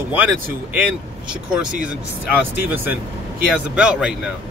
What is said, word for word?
wanted to, and Shakur uh, Stevenson, he has the belt right now.